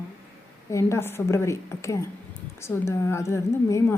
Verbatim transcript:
End of February. Okay, so இந்த அதுலேருந்து மே மாதம்